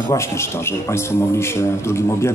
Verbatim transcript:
Właśnie to, żeby Państwo mogli się w drugim obiegu